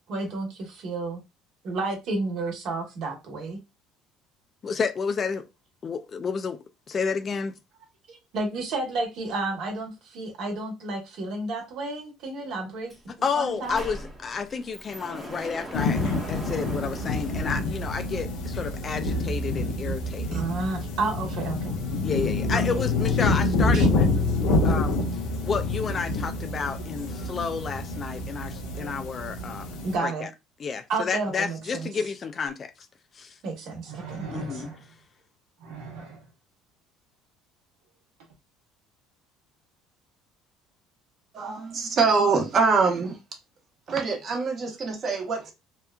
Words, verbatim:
Why don't you feel liking yourself that way? What's that? What was that? What, what was the? Say that again. Like you said, like um, I don't feel, I don't like feeling that way. Can you elaborate on Oh, that? I was. I think you came on right after I had said what I was saying, and I, you know, I get sort of agitated and irritated. Ah, ah, okay, okay. Yeah, yeah, yeah. I, it was Michelle. I started with um, what you and I talked about in flow last night in our in our um, Got breakout. It. Yeah. So okay, that okay, that's just sense. To give you some context. Makes sense. Okay. Mm-hmm. So, um, Bridget, I'm just going to say what's